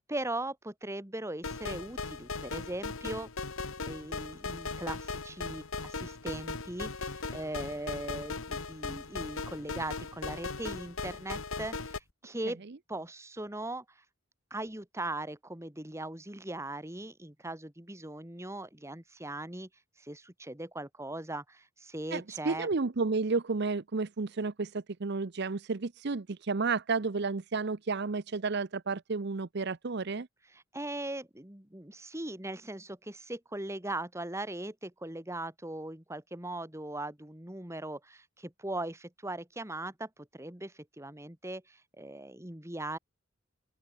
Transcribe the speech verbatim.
Però potrebbero essere utili, per esempio, ehm, i classici assistenti, ehm, i i collegati con la rete internet che Okay. possono aiutare come degli ausiliari, in caso di bisogno, gli anziani se succede qualcosa, se Eh, c'è spiegami un po' meglio come come funziona questa tecnologia. È un servizio di chiamata dove l'anziano chiama e c'è dall'altra parte un operatore? Ehm, mhmm, sì, nel senso che se collegato alla rete, collegato in qualche modo ad un numero che può effettuare chiamata, potrebbe effettivamente, ehm, invia